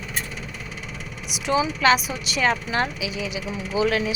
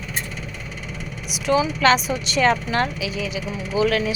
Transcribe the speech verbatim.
stone plus হচ্ছে আপনার এই যে এরকম গোল্ডেন